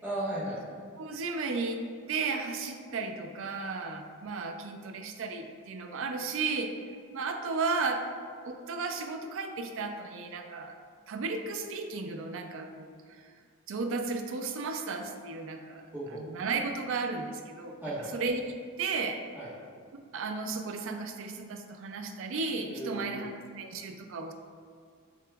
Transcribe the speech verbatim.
ああ、はいはい。こうジムに行って走ったりとか、まあ、筋トレしたりっていうのもあるし、まあ、あとは、夫が仕事帰ってきた後に、なんか、パブリックスピーキングのなんかこう、上達するトーストマスターズっていうなんか、あの、ほうほ習い事があるんですけど、う。はなんかそいはい。れに行って、はい。あの、そこで参加してる人たちと話したり、人前で話す練習とかを